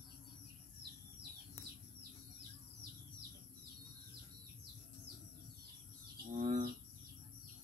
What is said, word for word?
(no speech)